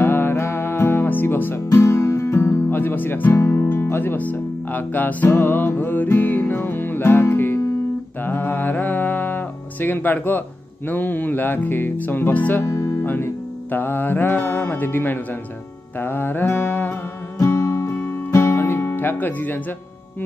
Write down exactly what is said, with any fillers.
आरामसी बस्छ, अझै बसिरहेको छ, अझै बस्छ। आकाशभरि नौ लाखे तारा, सेकेन्ड पार्टको नौ लाखेसम्म बस्छ अनि तारामा चाहिँ डी माइनर जान्छ, तारा अनि ठ्याक्क जी जान्छ।